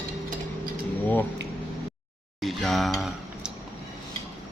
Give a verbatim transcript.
โอ้ดีจ้า